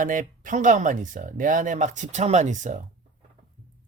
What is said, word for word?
안에 평강만 있어요. 내 안에 막 집착만 있어요.